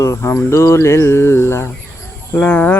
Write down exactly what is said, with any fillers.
আলহামদুলিল্লাহ।